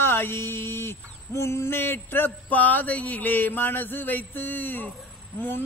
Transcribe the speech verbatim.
முன்னேற்ற பாதையிலே மனசு வைத்து முன்